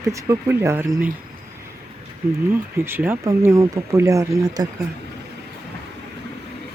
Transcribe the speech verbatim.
Популярний. Ну, і шляпа в нього популярна така.